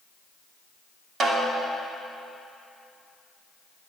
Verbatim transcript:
(no speech)